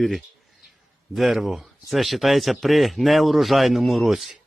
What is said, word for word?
Дерево. Це вважається при неурожайному році.